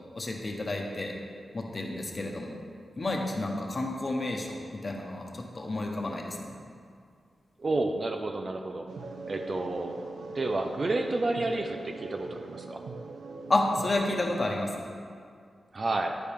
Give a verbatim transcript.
教えていただいて持っているんですけれども、いまいちなんか観光名所みたいなのはちょっと思い浮かばないですね。おお、なるほどなるほど。えっとではグレートバリアリーフって聞いたことありますか？あ、それは聞いたことあります。はい。